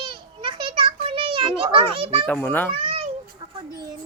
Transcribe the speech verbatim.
Nakita ko na yan. Ibang-ibang. Kita mo na. Ako din.